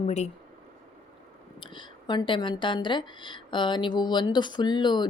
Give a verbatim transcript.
ಬಿಡಿ. One time ಅಂತ ಅಂದರೆ ನೀವು ಒಂದು ಫುಲ್ಲು